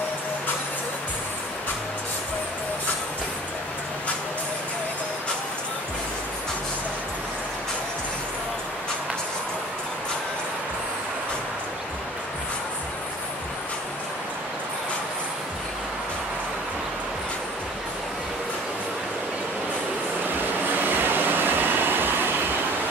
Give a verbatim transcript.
(no speech)